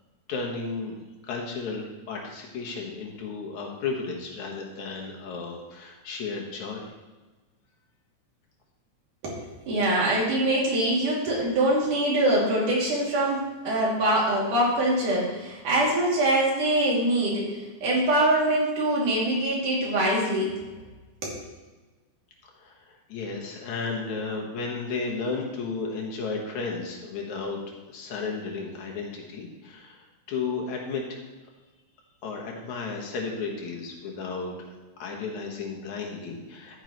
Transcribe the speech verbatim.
turning cultural participation into a privilege rather than a shared joy. Yeah, ultimately, youth don't need uh, protection from uh, pop, uh, pop culture as much as they need empowerment to navigate it wisely. Yes, and uh, when they learn to enjoy trends without surrendering identity, to admit or admire celebrities without idealizing blindly,